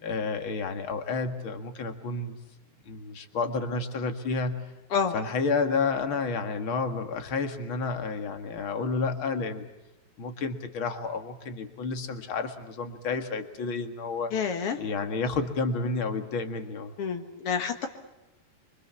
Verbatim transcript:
آآ يعني أوقات ممكن أكون ف مش باقدر إن أنا أشتغل فيها، آه. فالحقيقة ده أنا يعني اللي هو بابقى خايف إن أنا آآ يعني أقول له لأ، لإن ممكن تجرحه أو ممكن يكون لسه مش عارف النظام بتاعي، فيبتدي إن هو ياه! يعني ياخد جنب منّي أو يتضايق منّي آه. إمم. يعني حتى